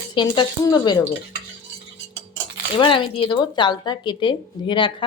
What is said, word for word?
সেন্টটা সুন্দর বেরোবে। এবার আমি দিয়ে দেবো চালটা কেটে ধুয়ে রাখা।